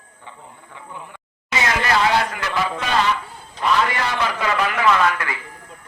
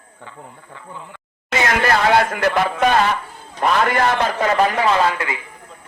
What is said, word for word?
అంటే ఆగాల్సిందే. భర్త భార్యాభర్తల బంధం అలాంటిది.